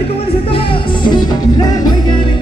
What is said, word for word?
¿Cómo dice todo? La voy a